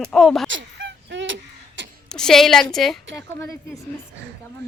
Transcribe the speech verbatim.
ও সেই লাগছে। দেখো আমাদের ক্রিসমাস ট্রি কেমন